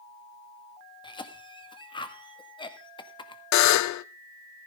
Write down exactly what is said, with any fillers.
(no speech)